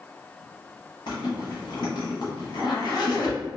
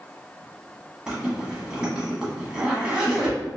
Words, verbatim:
(no speech)